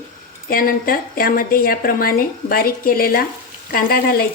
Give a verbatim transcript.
त्यानंतर त्यामध्ये याप्रमाणे बारीक केलेला कांदा घालायचा.